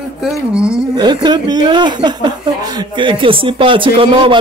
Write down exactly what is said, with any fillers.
Ecco mio, che, che simpatico nome.